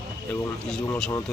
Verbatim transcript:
এবং ইস্টবেঙ্গল সমর্থক